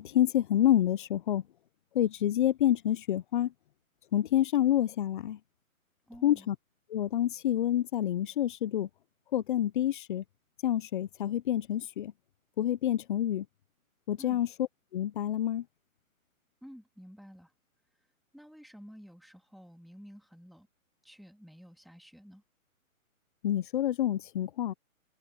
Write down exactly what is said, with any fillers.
天气很冷的时候，会直接变成雪花，从天上落下来。通常，只有当气温在零摄氏度或更低时，降水才会变成雪，不会变成雨。我这嗯样说明白了吗？嗯，明白了。那为什么有时候明明很冷，却没有下雪呢？你说的这种情况